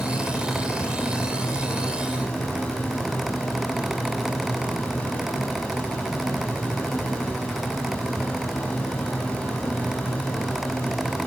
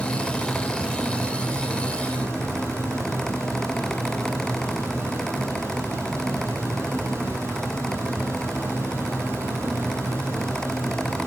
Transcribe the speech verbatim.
(no speech)